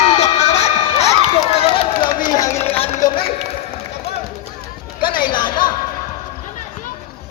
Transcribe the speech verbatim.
Andok naman! Andok na naman! Sabihan yung andok eh! Kanay lana!